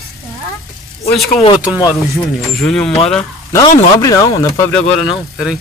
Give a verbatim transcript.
Onde que o outro mora? O Júnior. O Júnior mora... Não, não abre não. Não é pra abrir agora não. Pera aí.